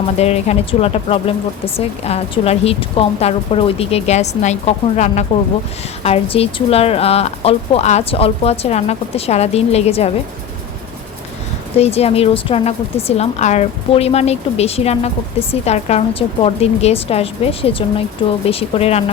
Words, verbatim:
আমাদের এখানে চুলাটা প্রবলেম করতেছে, চুলার হিট কম, তার উপরে ওইদিকে গ্যাস নাই, কখন রান্না করব। আর যেই চুলার অল্প আঁচ অল্প আঁচে রান্না করতে সারা দিন লেগে যাবে। তো এই যে আমি রোস্ট রান্না করতেছিলাম, আর পরিমাণে একটু বেশি রান্না করতেছি, তার কারণ হচ্ছে পরদিন গেস্ট আসবে, সেজন্য একটু বেশি করে রান্না